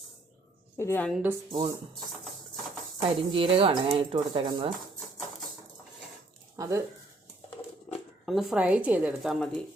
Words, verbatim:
ഒരു രണ്ട് സ്പൂൺ കരിഞ്ജീരകമാണ് ഞാൻ ഇട്ട് കൊടുത്തേക്കുന്നത്. അത് ഒന്ന് ഫ്രൈ ചെയ്തെടുത്താൽ മതി.